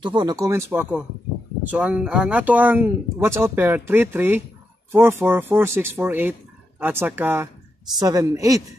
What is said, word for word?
Ito po, na-comments po ako. So, ang, ang ato ang watch out pair, three three, four four, four six, four eight, at saka seven eight.